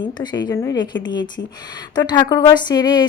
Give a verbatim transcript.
তো সেই জন্যই রেখে দিয়েছি। তো ঠাকুরঘর সেরে